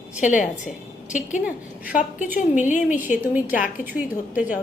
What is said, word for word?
ছেলে আছে, ঠিক কি না? সব কিছু মিলিয়ে মিশিয়ে তুমি যা কিছুই ধরতে যাও,